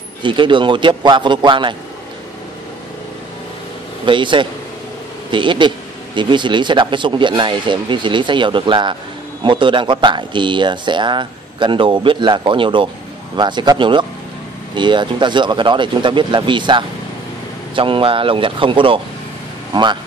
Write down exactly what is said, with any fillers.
Thì cái đường hồi tiếp qua photo quang này vê i xê thì ít đi, thì vi xử lý sẽ đọc cái xung điện này, sẽ vi xử lý sẽ hiểu được là motor đang có tải thì sẽ cân đồ biết là có nhiều đồ và sẽ cấp nhiều nước. Thì chúng ta dựa vào cái đó để chúng ta biết là vì sao trong lồng giặt không có đồ mà